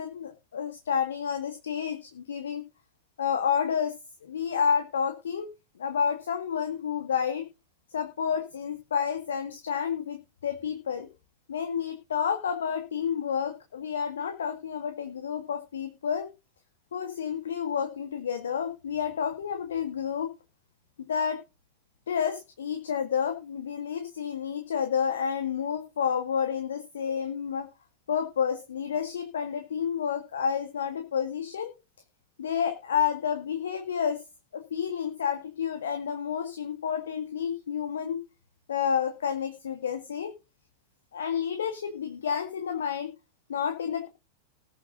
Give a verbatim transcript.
uh, standing on the stage giving uh, orders. We are talking about someone who guides, supports, inspires, and stands with the people. When we talk about teamwork, we are not talking about a group of people who are simply working together. We are talking about a group that trust each other, believes in each other, and move forward in the same uh, purpose. Leadership and the teamwork are, is not a position, they are the behaviors, feelings, attitude, and the most importantly, human uh, connects, you can say. And leadership begins in the mind, not in the